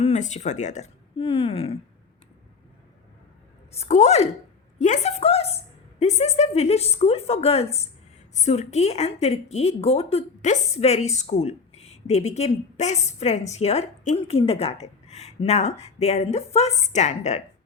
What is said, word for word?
Mystery for the other. Hmm. School! Yes, of course. This is the village school for girls. Surki and Tirki go to this very school. They became best friends here in kindergarten. Now they are in the first standard.